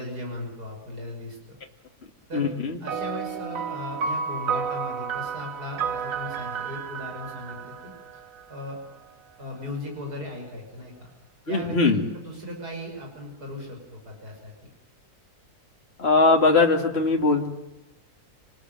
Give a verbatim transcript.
जे म्हणतो आपल्याला दिसतं. तर हं, हं. अशा वेळेस अ, अ, या गोंगाटामध्ये कसं आपला जसं तुम्ही सांगितलं एक उदाहरण सांगितलं, की अ, अ, म्युझिक वगैरे ऐकायचं नाही का? या व्यतिरिक्त हं. दुसरं काही आपण करू शकतो का त्यासाठी? अ, बघा जसं तुम्ही बोल